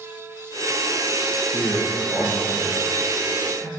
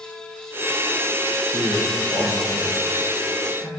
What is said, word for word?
He was also Christian.